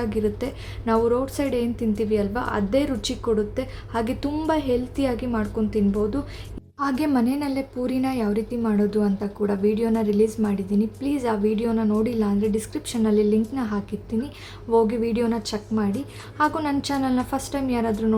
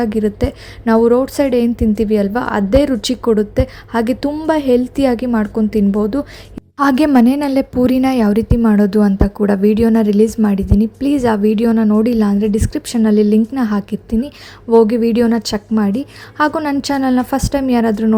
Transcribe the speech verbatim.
ಆಗಿರುತ್ತೆ. ನಾವು road side ಏನು ತಿಂತೀವಿ ಅಲ್ವಾ ಅದೇ ರುಚಿ ಕೊಡುತ್ತೆ. ಹಾಗೆ ತುಂಬ ಹೆಲ್ತಿಯಾಗಿ ಮಾಡ್ಕೊಂಡು ತಿನ್ಬೋದು. ಹಾಗೆ ಮನೆಯಲ್ಲೇ ಪೂರಿನ ಯಾವ ರೀತಿ ಮಾಡೋದು ಅಂತ ಕೂಡ ವಿಡಿಯೋನ ರಿಲೀಸ್ ಮಾಡಿದ್ದೀನಿ. ಪ್ಲೀಸ್ ಆ ವಿಡಿಯೋನ ನೋಡಿಲ್ಲ ಅಂದರೆ ಡಿಸ್ಕ್ರಿಪ್ಷನಲ್ಲಿ ಲಿಂಕ್ನ ಹಾಕಿರ್ತೀನಿ, ಹೋಗಿ ವಿಡಿಯೋನ ಚೆಕ್ ಮಾಡಿ. ಹಾಗೂ ನನ್ನ ಚಾನಲ್ನ ಫಸ್ಟ್ ಟೈಮ್ ಯಾರಾದರೂ